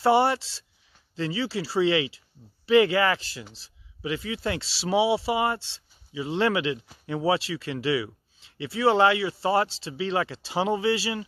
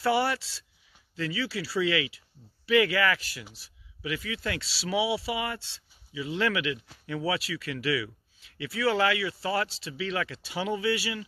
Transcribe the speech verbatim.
thoughts, then you can create big actions. But if you think small thoughts, you're limited in what you can do. If you allow your thoughts to be like a tunnel vision,